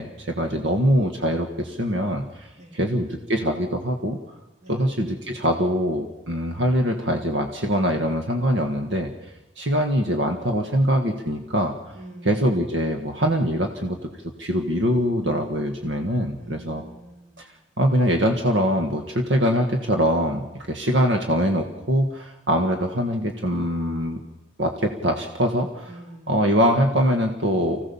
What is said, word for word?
제가 이제 너무 자유롭게 쓰면 네. 계속 늦게 자기도 하고 또 네. 사실 늦게 자도 음 할 일을 다 이제 마치거나 이러면 상관이 없는데 시간이 이제 많다고 생각이 드니까 음. 계속 이제 뭐 하는 일 같은 것도 계속 뒤로 미루더라고요 요즘에는. 그래서 어. 아 그냥 예전처럼 뭐 출퇴근할 때처럼 이렇게 시간을 정해 놓고 아무래도 하는 게 좀 맞겠다 싶어서 어 음. 이왕 할 거면은 또